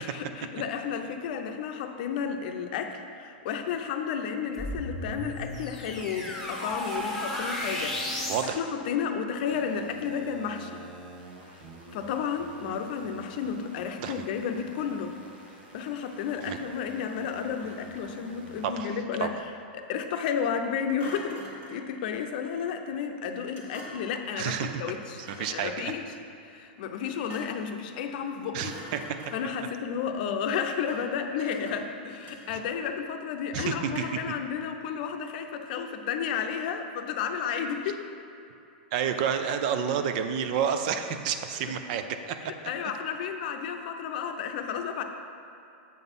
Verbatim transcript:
لأ إحنا الفكرة إن إحنا حطينا ال الأكل، وإحنا الحمد لله من الناس اللي بتعمل أكل حلو وبيبقى طعمه وليه حطينا حاجة، إحنا واضح. حطينا وتخيل إن الأكل ده كان محشي، فطبعًا معروف إن المحشي إنه بتبقى ريحته جايبة البيت كله، فإحنا حطينا الأكل بما إني عمّالة أقرّب للأكل وأشمه وتقول طبعًا، لي جايب لِك وأنا طبعًا. ريحته حلوة عاجباني أنتِ كويسة؟ أقول لها: "لا، لأ تمام." أدوق الأكل لأ أنا باكل ساندوتش ما فيش ما حاجة. فيش، ما ما فيش والله أنا مش ما فيش أي طعم في بُقّي، فأنا حسيت اللي هو آه إحنا بدأناها، أتاري بقى في الفترة دي أنا وماما كان عندنا وكل واحدة خايفة تخوّف التانية عليها، فبتتعامل عادي. أيوه كل واحد قاعد الله ده جميل، وهو أصلًا مش حاسين بحاجة. أيوه إحنا فين بعديها بفترة بقى هت إحنا خلاص بقى